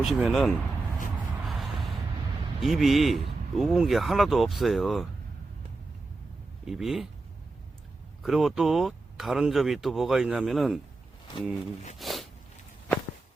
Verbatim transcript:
보시면은 입이 우은 게 하나도 없어요. 입이. 그리고 또 다른 점이 또 뭐가 있냐면은 음